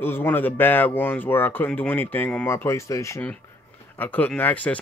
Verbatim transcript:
It was one of the bad ones where I couldn't do anything on my PlayStation. I couldn't access